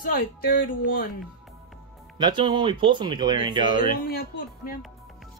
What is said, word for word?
So, third one. That's the only one we pulled from the Galarian Gallery. The only one we have pulled, yeah.